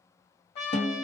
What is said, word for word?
(no speech)